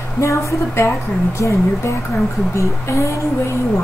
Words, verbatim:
Now for the background, again, your background could be any way you want.